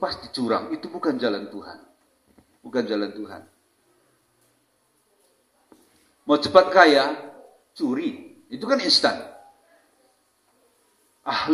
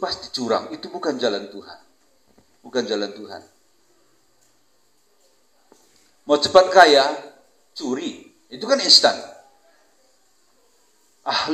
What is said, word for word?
pasti curang. Itu bukan jalan Tuhan. Bukan jalan Tuhan. Mau cepat kaya, curi. Itu kan instan. Ahli